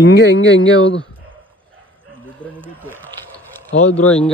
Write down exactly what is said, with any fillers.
ಹಿಂಗೆ ಹಿಂಗೆ ಹಿಂಗೆ ಹೋಗು. ಹೌದು ಬ್ರೋ, ಹಿಂಗೆ